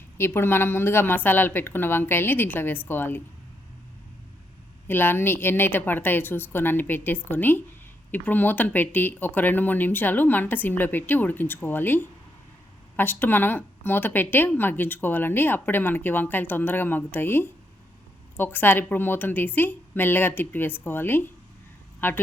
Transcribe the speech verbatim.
ఇప్పుడు మనం ముందుగా మసాలాలు పెట్టుకున్న వంకాయల్ని దీంట్లో వేసుకోవాలి. ఇలా అన్నీ ఎన్నైతే పడతాయో చూసుకొని అన్ని పెట్టేసుకొని ఇప్పుడు మూతను పెట్టి ఒక రెండు మూడు నిమిషాలు మంట సిమ్లో పెట్టి ఉడికించుకోవాలి. ఫస్ట్ మనం మూత పెట్టే మగ్గించుకోవాలండి, అప్పుడే మనకి వంకాయలు తొందరగా మగ్గుతాయి. ఒకసారి ఇప్పుడు మూతను తీసి మెల్లగా తిప్పి వేసుకోవాలి. అటు